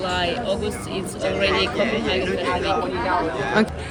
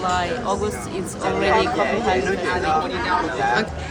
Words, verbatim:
July, August, it's already Copenhagen Fashion Week.